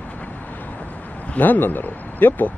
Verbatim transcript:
何なんだろう。やっぱ